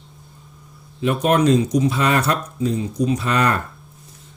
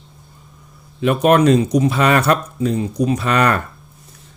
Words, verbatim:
แล้วก็หนึ่งกุมภาครับหนึ่งกุมภา